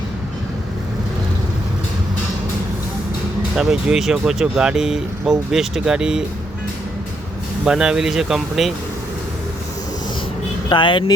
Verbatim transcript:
તમે જોઈ શકો છો ગાડી બહુ બેસ્ટ ગાડી બનાવેલી છે કંપની. ટાયરની